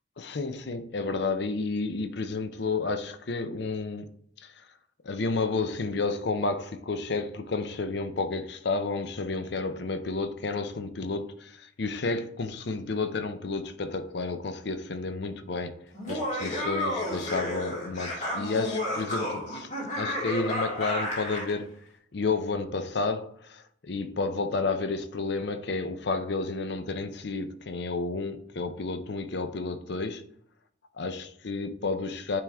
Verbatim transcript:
Sim, sim, é verdade. E, e, por exemplo, acho que um, havia uma boa simbiose com o Max e com o Checo, porque ambos sabiam para o que é que estavam, ambos sabiam quem era o primeiro piloto, quem era o segundo piloto, e o Checo, como segundo piloto, era um piloto espetacular. Ele conseguia defender muito bem as posições, deixava o Max. E acho, por exemplo, acho que aí na McLaren pode haver, e houve o ano passado, e pode voltar a haver esse problema, que é o facto de eles ainda não terem decidido quem é o um, que é o piloto um e quem é o piloto dois. Acho que pode chegar